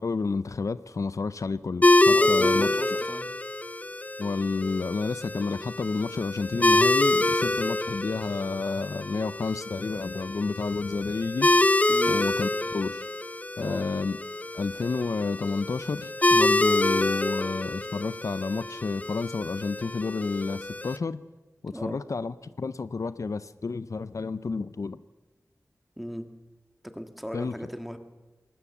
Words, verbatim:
قوي بالمنتخبات فما اتفرجتش عليه كله. حتى ماتش وال... ما لسه هكملك. حتى بالماتش الارجنتيني النهائي سبت الماتش في الدقيقه مية وخمسة تقريبا قبل الجون بتاع جوتزا ده يجي وما كملتوش. ألفين وتمنتاشر برضو اتفرجت على ماتش فرنسا والارجنتين في دور ال ستاشر، واتفرجت على ماتش فرنسا وكرواتيا بس، دول اللي اتفرجت عليهم طول البطوله. امم انت كنت بتتفرج على الحاجات المهمه.